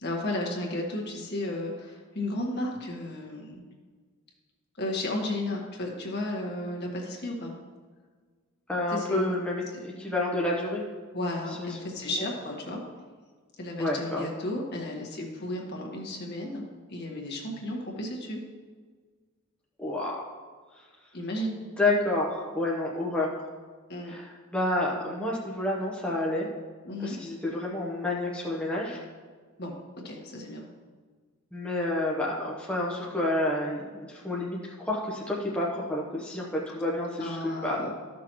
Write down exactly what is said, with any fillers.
La dernière fois, elle a acheté un gâteau, tu sais, heu, une grande marque, hem, heu, chez Angelina. Tu vois tu vois, heu, la pâtisserie ou pas? Heu, Tu un sais, c'est peu une le même équi c'est équivalent de La Durée? voilà Si et mes en fait, souvenirs c'est sont bons? cher, quoi, tu vois? Elle avait Ouais, acheté un enfin gâteau, elle l'a laissé pourrir pendant une semaine et il y avait des champignons compensés dessus. Waouh! Imagine. D'accord. Ouais, non, horreur. Mmh. Bah, moi, à ce niveau-là, non, ça allait, Mmh mh. parce qu'ils étaient vraiment maniaques sur le ménage. Bon, OK, ça, c'est bien. Mais heu, bah, enfin, sauf que, heu, ils te font limite croire que c'est toi qui es pas propre, alors que si, en fait, tout va bien. C'est juste que, bah Ah!